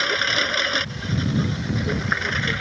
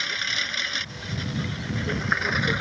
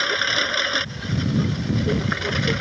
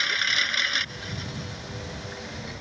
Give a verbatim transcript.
(no speech)